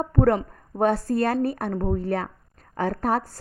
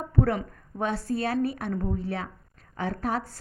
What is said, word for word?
पुरम वासियांनी अनुभवल्या. अर्थात